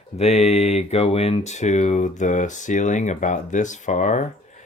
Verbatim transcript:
They go into the ceiling about this far,